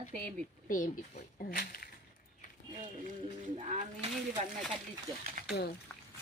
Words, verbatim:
തേമ്പി തേമ്പിപ്പോയി. ആ മീനിൽ വന്ന് കല്ലിച്ചോ